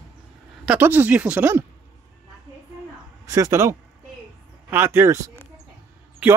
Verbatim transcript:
Tá todos os dias funcionando? Na terça não. Sexta não? Terça. Ah, terça. Terça é. Que hora?